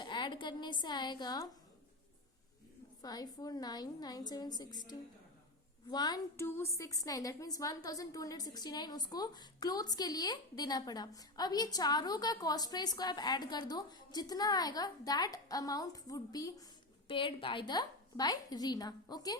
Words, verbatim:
Add करने से आएगा five four nine nine seven sixty one two six nine, that means one thousand two hundred sixty nine उसको clothes के लिए देना पड़ा। अब ये चारों का कॉस्ट प्राइस को आप ऐड कर दो, जितना आएगा that amount would be paid by the by Reena. Okay,